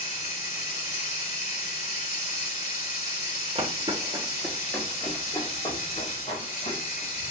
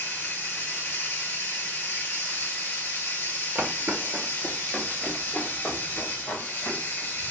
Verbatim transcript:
(no speech)